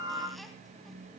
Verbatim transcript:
(no speech)